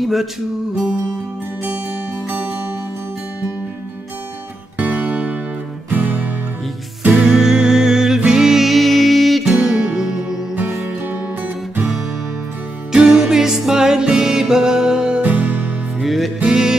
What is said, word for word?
me too. Ik fühl wie du, du bist mein Leben für immer.